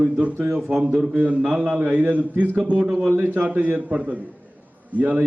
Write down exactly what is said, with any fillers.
దొరుకుతాయో ఫామ్ దొరుకుతాయో నాలుగు నాలుగు ఐదు ఐదు తీసుకుపోవడం వల్లే షార్టేజ్ ఏర్పడుతుంది. ఇవాళ